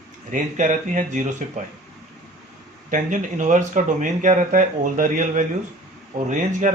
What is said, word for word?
Range क्या रहती है, जीरो से पाई। टेंजेंट इनवर्स का डोमेन क्या रहता है, ऑल द रियल वैल्यूज, और रेंज क्या